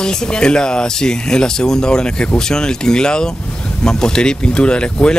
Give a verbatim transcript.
municipio, ¿no? Es la, sí, es la segunda obra en ejecución, el tinglado, mampostería y pintura de la escuela.